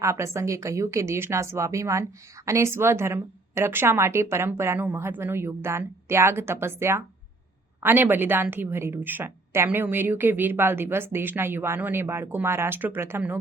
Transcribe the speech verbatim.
આ પ્રસંગે કહ્યું કે દેશના સ્વાભિમાન અને સ્વધર્મ રક્ષા માટે પરંપરાનું મહત્વનું યોગદાન ત્યાગ, તપસ્યા અને બલિદાનથી ભરેલું છે. તેમણે ઉમેર્યું કે વીરબાલ દિવસ દેશના યુવાનો અને બાળકોમાં રાષ્ટ્ર પ્રથમનો